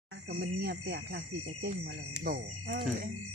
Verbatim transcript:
Mình nhập về là thì cái chân mà lần đổ